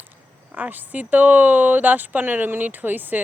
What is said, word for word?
আসছি তো দশ পনেরো মিনিট হয়েছে।